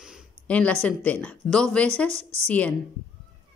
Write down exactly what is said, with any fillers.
en la centena. Dos veces cien.